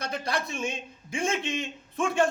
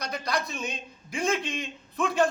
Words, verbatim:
పెద్ద ట్యాక్సీని ఢిల్లీకి సూట్